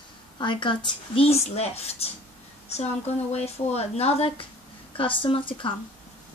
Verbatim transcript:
I got these left. So I'm gonna wait for another customer to come.